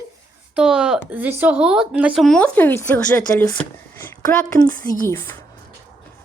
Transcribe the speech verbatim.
то з цього, на цьому острові цих жителів Кракен з'їв.